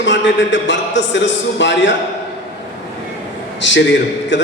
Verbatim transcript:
మాట ఏంటంటే భర్త శిరస్సు, భార్య శరీరం కదా.